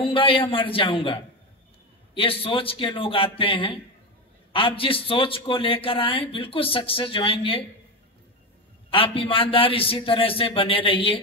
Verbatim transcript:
रहूंगा या मर जाऊंगा, ये सोच के लोग आते हैं। आप जिस सोच को लेकर आए बिल्कुल सक्सेस होंगे। आप ईमानदार इसी तरह से बने रहिए।